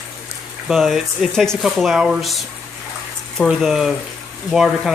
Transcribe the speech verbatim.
But it takes a couple hours for the water to kind of